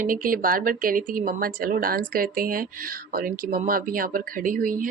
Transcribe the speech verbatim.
करने के लिए बार बार कह रही थी कि मम्मा चलो डांस करते हैं, और इनकी मम्मा अभी यहाँ पर खड़ी हुई हैं।